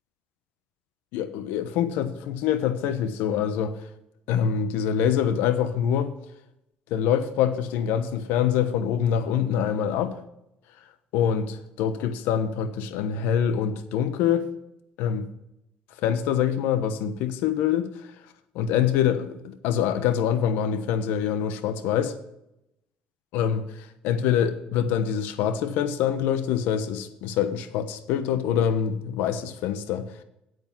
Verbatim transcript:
Ja, äh, funkt, funktioniert tatsächlich so. Also ähm, dieser Laser wird einfach nur, der läuft praktisch den ganzen Fernseher von oben nach unten einmal ab. Und dort gibt es dann praktisch ein Hell und Dunkel ähm, Fenster, sag ich mal, was ein Pixel bildet. Und entweder, also äh, ganz am Anfang waren die Fernseher ja nur schwarz-weiß. Ähm, entweder wird dann dieses schwarze Fenster angeleuchtet, das heißt, es ist halt ein schwarzes Bild dort, oder ein weißes Fenster.